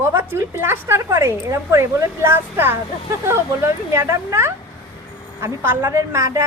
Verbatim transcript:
ও আবার চুল প্লাস্টার করে এরকম করে, বলে প্লাস্টার। বলবো আমি ম্যাডাম না, আমি পার্লারের ম্যাডাম।